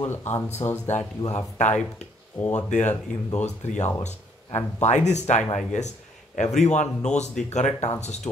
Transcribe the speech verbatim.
answers that you have typed over there in those three hours. And by this time, I guess everyone knows the correct answers to